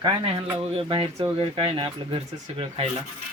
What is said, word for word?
काय नाही ह्यांना वगैरे बाहेरचं वगैरे काय नाही, आपलं घरचं सगळं खायला.